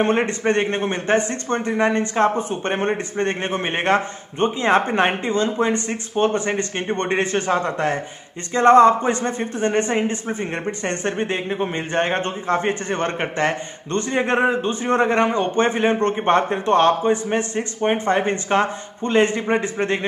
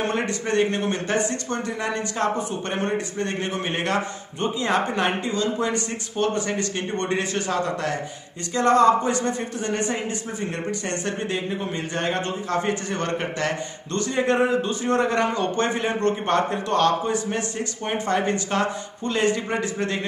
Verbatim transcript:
AMOLED display देखने को मिलता है। Six point three nine inch का आपको सुपर एमोलेड डिस्प्ले देखने को मिलेगा, जो कि यहाँ पे ninety one point six four percent screen to body ratio साथ आता है। इसके अलावा आपको इसमें fifth generation in display fingerprint sensor भी देखने को मिल जाएगा, जो कि काफी अच्छे से वर्क करता है। दूसरी अगर दूसरी ओर अगर हम ओप्पो एफ इलेवन प्रो की बात करें तो आपको इसमें सिक्स पॉइंट फाइव इंच का full H D plus display देखने